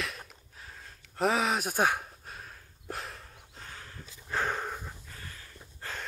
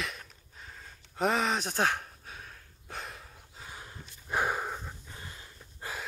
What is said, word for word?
Ah, ya está.